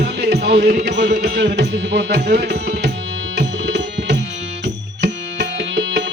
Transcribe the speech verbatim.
ನಾವು ವೇದಿಕೆ ಬರಬೇಕಂತ ವಿನಂತಿಸಿಕೊಳ್ತಾ ಇದ್ದೇವೆ.